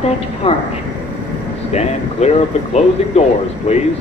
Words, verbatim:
Prospect Park. Stand clear of the closing doors, please.